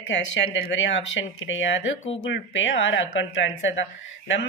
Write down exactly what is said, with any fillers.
Cash on delivery option கிடையாது. Google Pay R account transfer தான். நம்ம